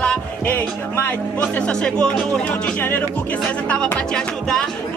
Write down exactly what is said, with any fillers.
Ei, mas você só chegou no Rio de Janeiro porque César tava pra te ajudar.